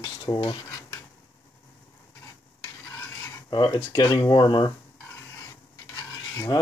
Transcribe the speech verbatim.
store. Oh, it's getting warmer.